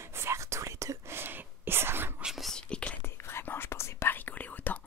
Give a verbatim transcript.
faire tous les deux. Et ça vraiment je me suis éclatée, vraiment je pensais pas rigoler autant.